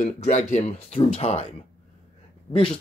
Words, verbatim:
dragged him through time.